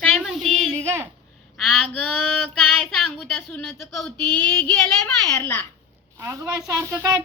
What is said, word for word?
काय म्हणती ग? अग काय सांगू त्या सुनाचं कौती गेलंय माहेरला. अगं बाई सारखं काय